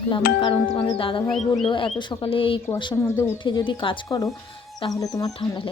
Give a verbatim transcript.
রাখলাম, কারণ তোমাদের দাদাভাই বললো এত সকালে এই কুয়াশার মধ্যে উঠে যদি কাজ করো তাহলে তোমার ঠান্ডা লাগে।